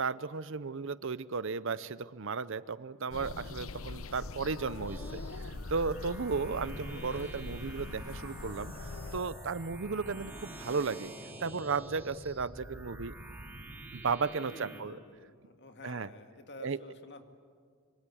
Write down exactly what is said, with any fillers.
তার যখন আসলে মুভিগুলা তৈরি করে বা সে যখন মারা যায় তখন কিন্তু আমার আসলে তখন তার পরেই জন্ম হইছে। তো তবুও আমি যখন বড় হয়ে তার মুভিগুলো দেখা শুরু করলাম, তো তার মুভিগুলো কেন জানি খুব ভালো লাগে। তারপর 'রাজ্জাক' আছে, 'রাজ্জাকের' মুভি, 'বাবা কেন চাকর' ও হ্যাঁ, হ্যাঁ, হ্যাঁ। এটা এই আসলে শোনা